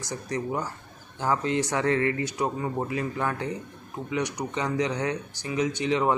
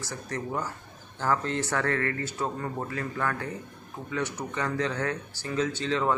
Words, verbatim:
देख सकते हैं पूरा यहाँ पे ये सारे रेडी स्टॉक में बॉटलिंग प्लांट है। टू प्लस टू के अंदर है, सिंगल चिलर वाला